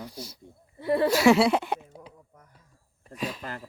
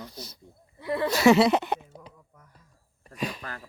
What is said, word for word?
น้องกุ้งตีปลากับปลากับ